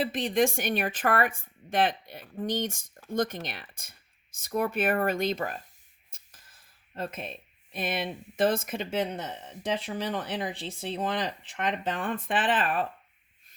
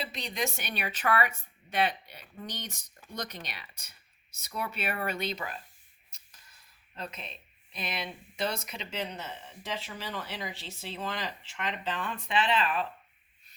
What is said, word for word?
could be this in your charts that needs looking at. Scorpio or Libra. Okay. And those could have been the detrimental energy. So you want to try to balance that out.